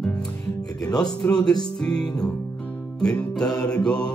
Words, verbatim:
ed è nostro destino tentar gol.